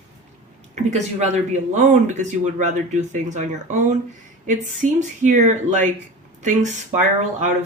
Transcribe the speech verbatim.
because you'd rather be alone, because you would rather do things on your own. It seems here like things spiral out of